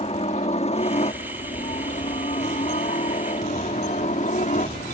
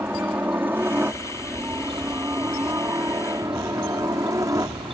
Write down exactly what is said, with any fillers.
(no speech)